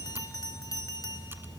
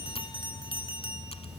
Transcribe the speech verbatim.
(no speech)